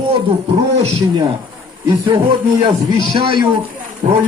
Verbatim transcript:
прощення. І сьогодні я звіщаю про